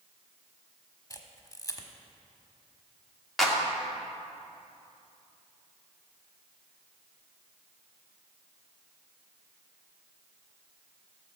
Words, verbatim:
(no speech)